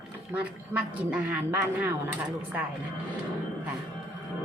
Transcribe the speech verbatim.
มักมักกินอาหารบ้านเฮานะคะลูกชายนะค่ะ